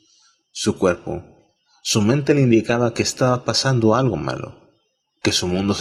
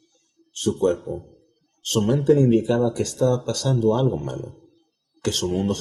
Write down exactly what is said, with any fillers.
Su cuerpo, su mente le indicaba que estaba pasando algo malo, que su mundo